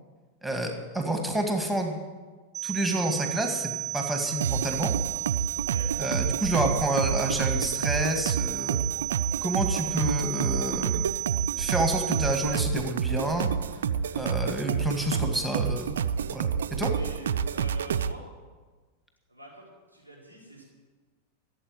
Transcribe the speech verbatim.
Euh, avoir trente enfants tous les jours dans sa classe, c'est pas facile mentalement. Euh, du coup, je leur apprends à, à gérer le stress, euh, comment tu peux euh, faire en sorte que ta journée se déroule bien, euh, et plein de choses comme ça. Euh, voilà. Et toi ?